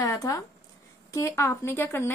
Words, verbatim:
आया था कि आपने क्या करना है,